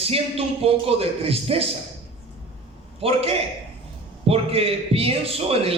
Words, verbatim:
siento un poco de tristeza. ¿Por qué? Porque pienso en el